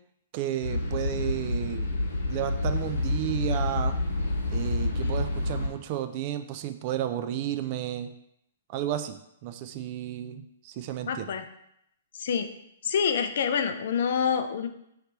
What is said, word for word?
que puede levantarme un día, eh, que puedo escuchar mucho tiempo sin poder aburrirme, algo así. No sé si, si se me Ah, entiende. pues, sí, sí, es que, bueno, uno,